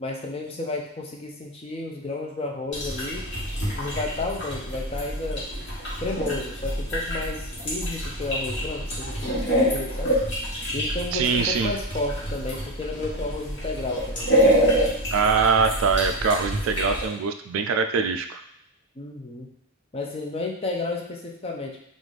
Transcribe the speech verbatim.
mas também você vai conseguir sentir os grãos do arroz ali, e não vai estar ao branco, vai estar ainda cremoso, só que um pouco mais firme do que o arroz branco, se você quiser, sabe? E tem um sim, sim. mais forte também, porque ele é meio que o arroz integral. Né? Ah, tá, é porque o arroz integral tem um gosto bem característico. Uhum. Mas assim, não é integral especificamente.